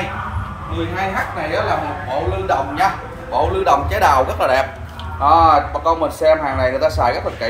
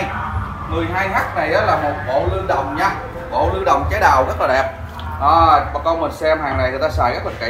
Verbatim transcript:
mười hai H này là một bộ lư đồng nha, bộ lư đồng trái đào rất là đẹp. À, bà con mình xem hàng này người ta xài rất là kỹ